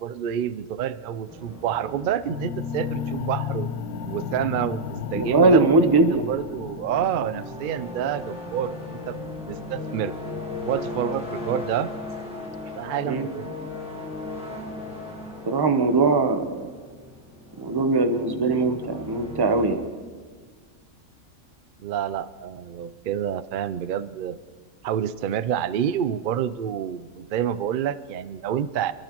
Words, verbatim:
برضه ايه بتغير جو تشوف بحر. خد بالك ان انت تسافر تشوف بحر وسما وتستجم، اه ده جميل ممكن جدا. برضه اه نفسيا ده جبار. انت بتستثمر وقت فراغك في الحوار ده، ده حاجه مم. ممكن. صراحة الموضوع الموضوع بيبقى بالنسبة لي ممتع ممتع أوي. لا لا آه، لو كده فاهم بجد، حاول استمر عليه. وبرضه زي ما بقول لك يعني لو انت